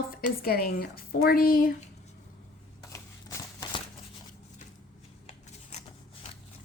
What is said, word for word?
is getting forty.